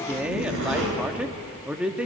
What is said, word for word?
gay and lighthearted, or did they